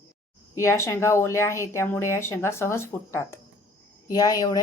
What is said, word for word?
या शेंगा ओल्या आहेत त्यामुळे या शेंगा सहज फुटतात. या एवढ्या